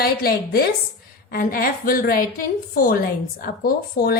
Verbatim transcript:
write like this and F will write in four lines. आपको four lines